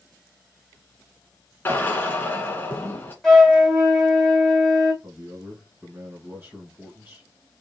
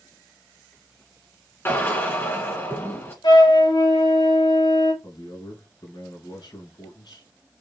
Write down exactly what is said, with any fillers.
Of the other, the man of lesser importance.